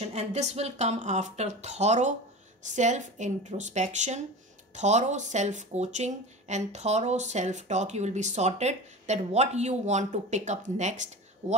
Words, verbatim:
and this will come after thorough self-introspection, thorough self-coaching, and thorough self-talk. You will be sorted that what you want to pick up next,